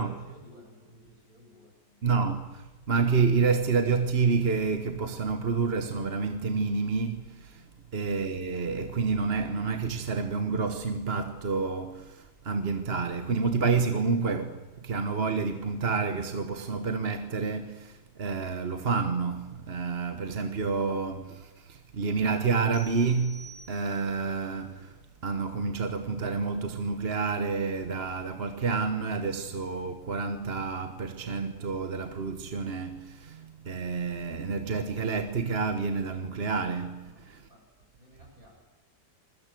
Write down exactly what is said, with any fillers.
No, ma anche i resti radioattivi che, che possano produrre sono veramente minimi e, e quindi non è, non è che ci sarebbe un grosso impatto ambientale. Quindi molti paesi comunque che hanno voglia di puntare, che se lo possono permettere, eh, lo fanno. Eh, per esempio gli Emirati Arabi eh, hanno cominciato a puntare molto sul nucleare da, da qualche anno e adesso il quaranta per cento della produzione eh, energetica elettrica viene dal nucleare.